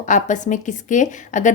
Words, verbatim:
आपस में किसके अगर